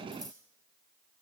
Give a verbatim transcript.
(no speech)